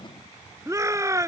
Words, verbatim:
Live!